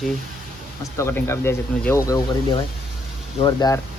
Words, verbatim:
મસ્ત કટિંગ કાપી દે છે, તમે જેવું કેવું કરી દેવાય, જોરદાર.